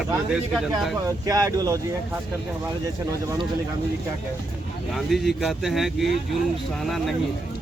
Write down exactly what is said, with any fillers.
गांधी जी का क्या क्या आइडियोलॉजी है, खास करके हमारे जैसे नौजवानों के लिए गांधी जी क्या कहते हैं? गांधी जी कहते हैं कि जुल्म सहना नहीं है,